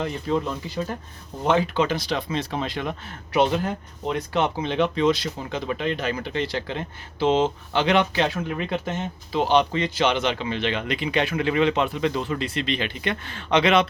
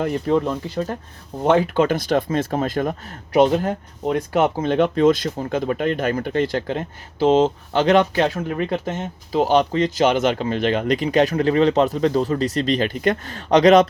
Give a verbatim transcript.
ये pure lawn की shirt है, वाइट कॉटन स्टफ में इसका माशाल्लाह ट्राउज़र है और इसका आपको मिलेगा प्योर शिफॉन का दुपट्टा। ये ढाई मीटर का, ये चेक करें। तो अगर आप कैश ऑन डिलीवरी करते हैं तो आपको ये चार हज़ार का मिल जाएगा, लेकिन कैश ऑन डिलीवरी वाले पार्सल पे दो सौ डी सी भी है, ठीक है। अगर आप